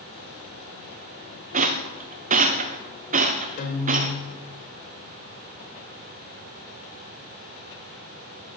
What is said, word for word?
(no speech)